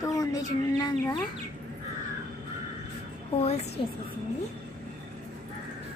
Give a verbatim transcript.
ఉంది చిన్నగా హోల్స్ చేసేసింది.